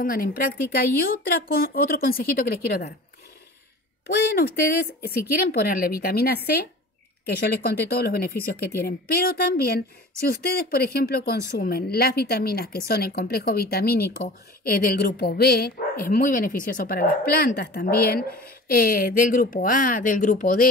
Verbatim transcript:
pongan en práctica. Y otra, otro consejito que les quiero dar. Pueden ustedes, si quieren, ponerle vitamina C, que yo les conté todos los beneficios que tienen. Pero también, si ustedes, por ejemplo, consumen las vitaminas que son el complejo vitamínico eh, del grupo B, es muy beneficioso para las plantas también, eh, del grupo A, del grupo D,